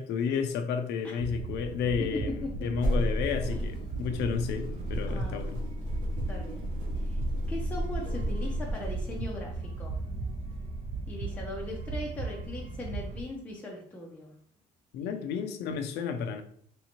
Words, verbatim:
Estudié esa parte de MySQL, de, de MongoDB, así que mucho no sé, pero ah, está bueno. Está bien. ¿Qué software se utiliza para diseño gráfico? Y dice Adobe Illustrator, Eclipse, NetBeans, Visual Studio. NetBeans no me suena para nada.